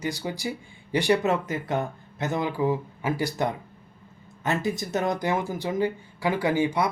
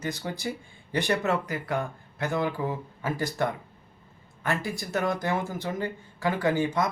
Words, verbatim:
తీసుకొచ్చి యెషయా ప్రవక్త యొక్క పెదవులకు అంటిస్తారు. అంటించిన తర్వాత ఏమవుతుంది చూడండి, కనుక నీ పాప